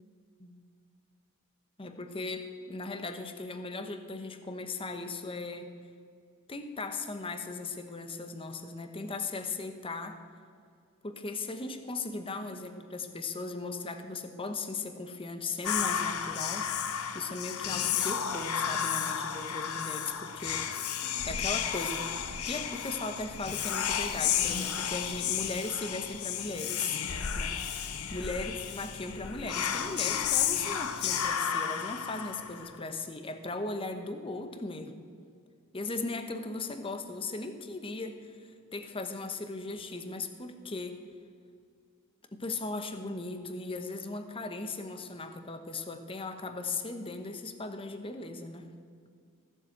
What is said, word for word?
É porque, na realidade, eu acho que o melhor jeito da gente começar isso é tentar sanar essas inseguranças nossas, né? Tentar se aceitar. Porque se a gente conseguir dar um exemplo para as pessoas e mostrar que você pode sim ser confiante, sendo mais natural, isso é meio que algo que ecoa, sabe, na mente de outras mulheres, porque é aquela coisa. E é o pessoal até fala que é muito verdade, por exemplo, que a gente, mulheres se vestem para mulheres, né? Mulheres se maquiam para mulheres. Tem mulheres que elas não se maquiam para si, elas não fazem as coisas para si, é para o olhar do outro mesmo. E às vezes nem é aquilo que você gosta, você nem queria ter que fazer uma cirurgia X, mas por quê? O pessoal acha bonito e às vezes uma carência emocional que aquela pessoa tem, ela acaba cedendo a esses padrões de beleza, né?